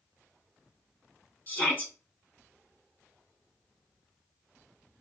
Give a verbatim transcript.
Shit.